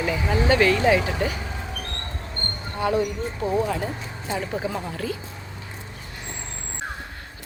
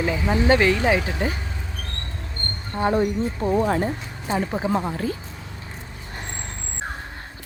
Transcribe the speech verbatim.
അല്ലേ, നല്ല വെയിലായിട്ടുണ്ട്. ആളൊരുങ്ങി പോവാണ്, തണുപ്പൊക്കെ മാറി.